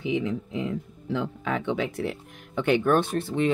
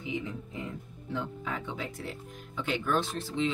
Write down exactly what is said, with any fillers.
And, and no, I go back to that. Okay, groceries. We